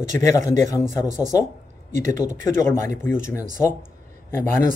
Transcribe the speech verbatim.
집회 같은 데 강사로 서서 이때 또, 또 표적을 많이 보여주면서 많은